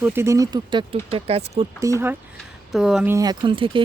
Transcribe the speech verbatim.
প্রতিদিনই টুকটাক টুকটাক কাজ করতেই হয়। তো আমি এখন থেকে